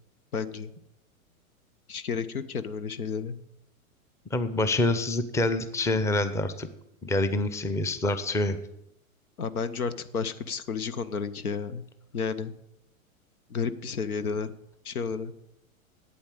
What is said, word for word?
bence. Hiç gerek yok yani öyle şeylere. Abi başarısızlık geldikçe herhalde artık gerginlik seviyesi de artıyor ya. Aa, bence artık başka psikolojik onlarınki ya. Yani garip bir seviyede de şey olarak.